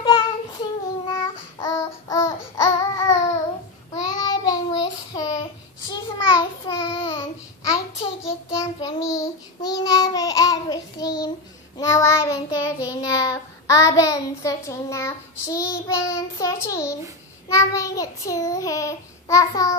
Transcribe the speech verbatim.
been singing now, oh, oh, oh, oh. When I've been with her, she's my friend. I take it down from me, we never ever seen. Now I've been searching now, I've been searching now. She's been searching, now bring it to her, that's all.